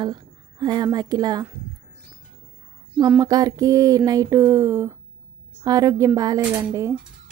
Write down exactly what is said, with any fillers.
Hi అఖిల, మా అమ్మగారికి night ఆరోగ్యం బాగాలేదండి.